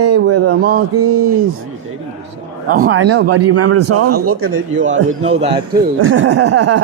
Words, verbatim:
Hey, we're the monkeys. Are you dating yourself? Oh, I know, but do you remember the song? I'm looking at you, I would know that too.